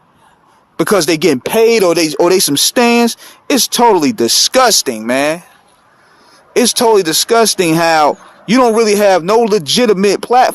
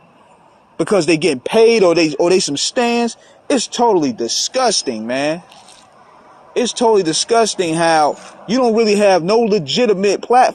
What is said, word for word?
because they getting paid or they or they some stands. It's totally disgusting, man. It's totally disgusting how you don't really have no legitimate platform.